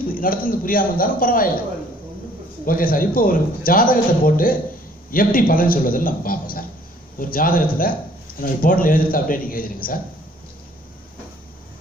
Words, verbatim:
நடத்துறது புரியாமல் இருந்தாலும் பரவாயில்லை. Okay sir. இப்போ ஒரு ஜாதகத்தை போட்டு எப்படி பலன் சொல்வதுன்னு நம்ம பார்ப்போம் சார். ஒரு ஜாதகத்தில் என்னோட போர்டில் எழுதுறது அப்படியே நீங்கள் எழுதிருங்க சார்.